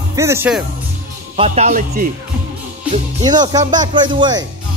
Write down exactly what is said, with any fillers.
Finish him. Fatality. You know, come back right away.